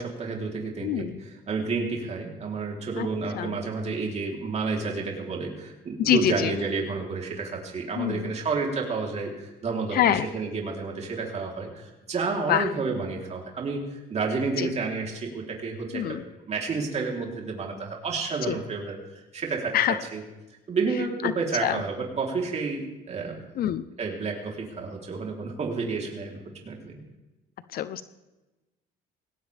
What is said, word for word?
সপ্তাহে দুই থেকে তিন দিন হুম। আমি গ্রিন টি খাই। আমার ছোট বোন আচ্ছা। আমাকে মাঝে, মাঝে এই যে মালাই চা যেটাকে বলে, জি, দুধ জি, জি। জ্বালিয়ে, জ্বালিয়ে ঘন করে সেটা খাচ্ছি। আমাদের হুম। এখানে সরের চা পাওয়া যায় ধর্মতলাতে, হ্যাঁ। সেখানে গিয়ে মাঝে, মাঝে সেটা খাওয়া হয়। চা বাহ! অনেকভাবে বানিয়ে খাওয়া হয়। আমি দার্জিলিং জি। থেকে চা নিয়ে আসছি। ওইটাকে হচ্ছে একটা হুম। মেশিন স্টাইল এর মধ্যে দিয়ে বানাতে হয়। জি। অসাধারণ ফ্লেভার সেটা খা খাচ্ছি। বিভিন্ন উপায়ে চা আচ্ছা। খাওয়া হয়। বাট কফি সেই অ্যা হুম। এই ব্লাক কফি খাওয়া হচ্ছে। ওখানে কোনো ভেরিয়েশন নাই আনফরচুনেটলি। আচ্ছা বুঝ